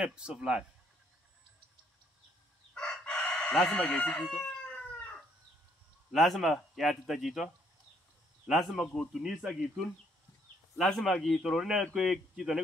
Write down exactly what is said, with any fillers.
steps of life. Lazima gesi jito. Lazima yatita jito. Lazima kutunisa gitun. Lazima gitorone kwe jito.